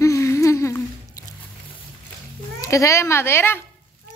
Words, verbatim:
¿Que sea de madera?